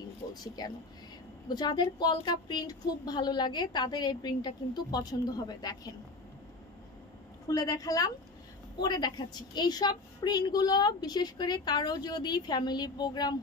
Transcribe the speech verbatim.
বলছি কেন, যাদের কলকা প্রিন্ট খুব ভালো লাগে তাদের এই প্রিন্টটা কিন্তু পছন্দ হবে। দেখেন খুলে দেখালাম, পরে দেখাচ্ছি। এইসব প্রিন্টগুলো বিশেষ করে কারো যদি ফ্যামিলি প্রোগ্রাম